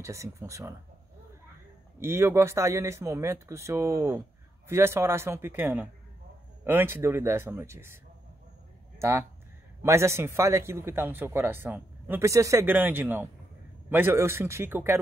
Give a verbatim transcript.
assim que funciona. E eu gostaria nesse momento que o senhor fizesse uma oração pequena antes de eu lhe dar essa notícia, tá? Mas assim, fale aquilo que está no seu coração. Não precisa ser grande não, mas eu, eu senti que eu quero